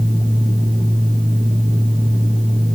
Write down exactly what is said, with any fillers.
(no speech)